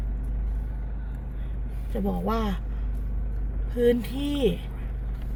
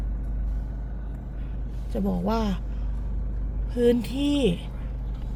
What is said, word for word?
จะบอกว่าพื้นที่